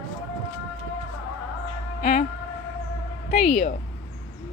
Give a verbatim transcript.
ആ കഴിയോ?